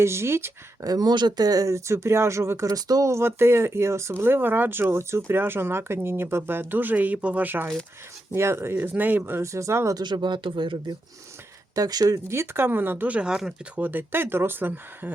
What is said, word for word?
В'яжіть, можете цю пряжу використовувати, і особливо раджу цю пряжу на Каніні ББ. Дуже її поважаю. Я з неї зв'язала дуже багато виробів. Так що діткам вона дуже гарно підходить, та й дорослим